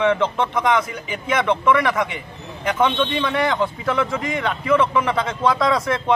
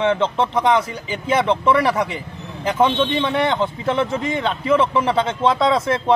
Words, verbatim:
Doctor থকা আছিল, এতিয়া ডক্টৰে নাথাকে। এখন যদি মানে হস্পিটেলত যদি ৰাতিও ডক্টৰ নাথাকে, কোৱাৰ্টাৰ আছে